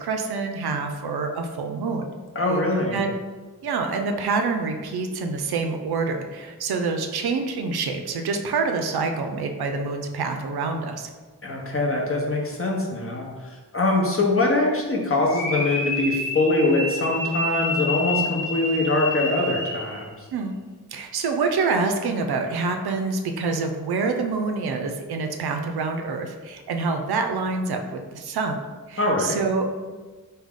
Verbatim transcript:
crescent, half, or a full moon. Oh, really? And yeah, and the pattern repeats in the same order. So those changing shapes are just part of the cycle made by the moon's path around us. Okay, that does make sense now. Um, so what actually causes the moon to be fully lit sometimes and almost completely dark at other times? Hmm. So, what you're asking about happens because of where the moon is in its path around Earth and how that lines up with the sun. All right. So,